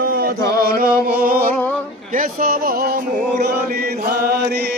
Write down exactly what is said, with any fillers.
Dhan Keshav मुरलीधारी।